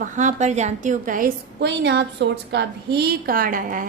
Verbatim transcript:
वहाँ पर जानती हो गाइस क्वीन ऑफ सोर्ड्स का भी कार्ड आया है।